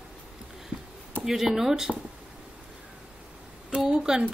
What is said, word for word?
you denote two control